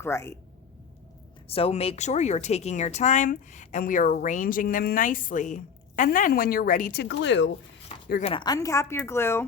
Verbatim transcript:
great. So make sure you're taking your time and we are arranging them nicely. And then when you're ready to glue, you're gonna uncap your glue